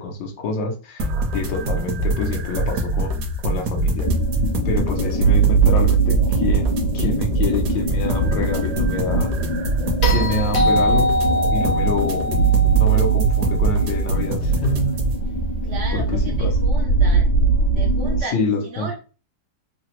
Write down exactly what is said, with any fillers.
con sus cosas y totalmente pues siempre la paso con, con la familia, pero pues ahí sí me di cuenta realmente quién, quién me quiere, quién me da un regalo y no me da, quién me da un regalo y no me lo, no me lo confunde con el de Navidad. Claro, porque, porque sí te pasa. juntan, te juntan, sí, si no,